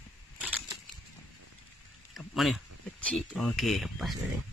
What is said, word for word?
Mana? Kecil. Okey, lepas balik.